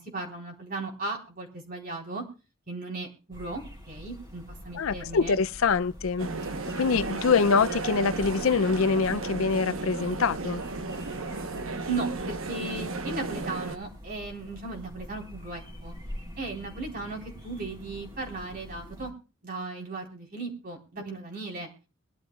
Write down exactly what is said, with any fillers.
si parla un napoletano a volte sbagliato, che non è puro, okay, mhmm, passami il Ah, questo è termine. interessante. Quindi tu hai noti che nella televisione non viene neanche bene rappresentato? No, perché il napoletano è, mhmm, diciamo il napoletano puro, ecco, è il napoletano che tu vedi parlare da Totò, da Edoardo De Filippo, da Pino Daniele.